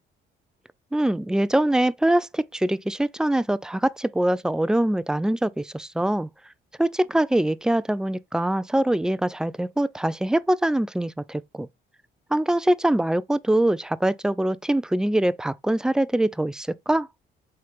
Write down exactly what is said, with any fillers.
음, 예전에 플라스틱 줄이기 실천에서 다 같이 모여서 어려움을 나눈 적이 있었어. 솔직하게 얘기하다 보니까 서로 이해가 잘 되고 다시 해보자는 분위기가 됐고, 환경 실천 말고도 자발적으로 팀 분위기를 바꾼 사례들이 더 있을까?